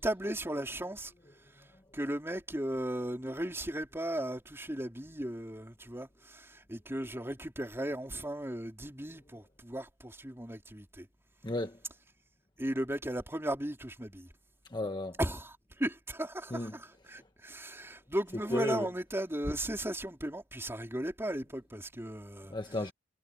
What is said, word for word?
tablé sur la chance que le mec euh, ne réussirait pas à toucher la bille, euh, tu vois, et que je récupérerais enfin euh, dix billes pour pouvoir poursuivre mon activité. Ouais. Et le mec, à la première bille, touche ma bille. Oh là là. Putain. Mmh. Donc, me voilà en état de cessation de paiement. Puis ça rigolait pas à l'époque parce que... Ah, c'était un